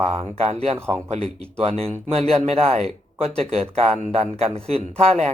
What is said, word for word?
ขวางการเลื่อนของผลึกอีกตัวหนึ่งเมื่อเลื่อนไม่ได้ก็จะเกิดการดันกันขึ้นถ้าแรง